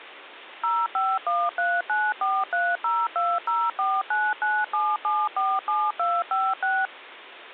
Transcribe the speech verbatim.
(no speech)